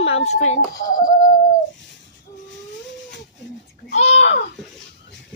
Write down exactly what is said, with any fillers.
Mom's friend.